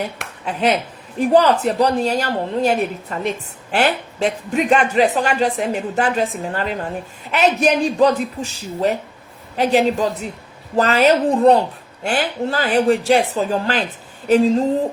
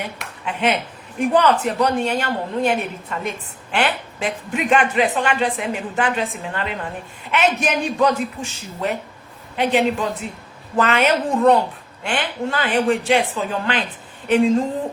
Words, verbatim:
Eh, he walks your body and yam on no retaliate. Eh, but brigade dress, all dress, and meruda dress in manare money. Egg anybody push you where? Egg anybody. Why who wrong? Eh, una eh we just for your mind. And you know.